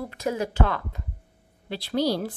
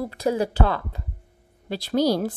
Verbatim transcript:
till the top, which means